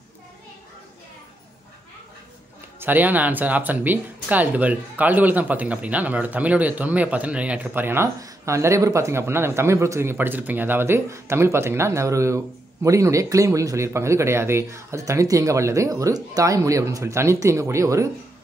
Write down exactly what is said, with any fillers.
சரியான answer option B Caldwell. Caldwell தான் பார்த்திங்க அப்படின்னா நம்மளோட தமிழுடைய தொன்மையை பார்த்தீங்கன்னா நிலைநாட்டிருப்பார். ஏன்னா நிறைய பேர் பார்த்திங்க அப்படின்னா நம்ம தமிழ் பொறுத்து நீங்கள் படிச்சிருப்பீங்க. அதாவது தமிழ் பார்த்திங்கன்னா ஒரு மொழியினுடைய கிளை மொழின்னு சொல்லியிருப்பாங்க. அது கிடையாது, அது தனித்து இயங்க வல்லது ஒரு தாய்மொழி அப்படின்னு சொல்லி தனித்து இயங்கக்கூடிய ஒரு